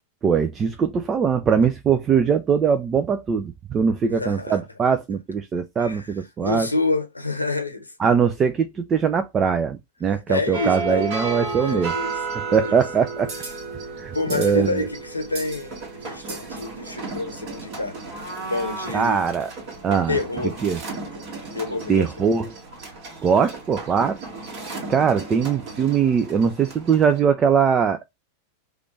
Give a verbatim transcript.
Pô, é disso que eu tô falando. Pra mim, se for frio o dia todo, é bom pra tudo. Tu não fica cansado fácil, não fica estressado, não fica Não suave. sua. A não ser que tu esteja na praia, né? Que é o teu É isso, caso aí, não vai ser o meu. isso, isso. Pô, mas e daí, o que que você tem de filme assim que tá querendo assistir? Cara, ah, Terror, de quê? terror. Terror? Gosto, pô, claro. Cara, tem um filme. Eu não sei se tu já viu aquela.